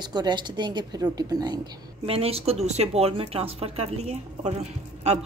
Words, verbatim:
इसको रेस्ट देंगे, फिर रोटी बनाएंगे। मैंने इसको दूसरे बाउल में ट्रांसफ़र कर लिया और अब